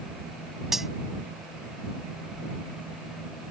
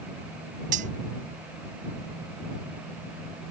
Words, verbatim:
(no speech)